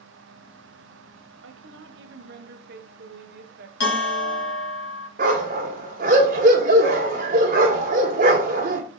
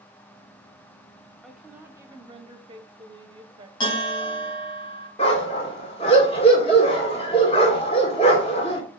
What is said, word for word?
I cannot even render faithfully the effect.